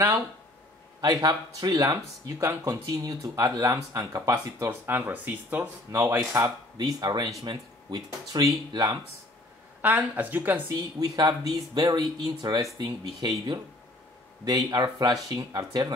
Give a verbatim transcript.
Now I have three lamps. You can continue to add lamps and capacitors and resistors. Now I have this arrangement with three lamps. And as you can see, we have this very interesting behavior. They are flashing alternately.